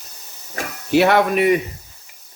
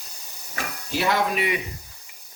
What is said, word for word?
Hier hebben we nu